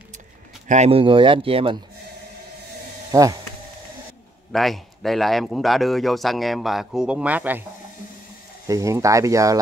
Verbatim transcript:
hai mươi người anh chị em mình ha. Đây, đây là em cũng đã đưa vô sân em và khu bóng mát đây. Thì hiện tại bây giờ là